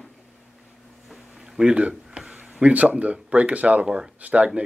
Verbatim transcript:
We need to, we need something to break us out of our stagnation.